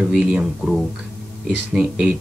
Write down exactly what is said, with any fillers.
William crook, इसने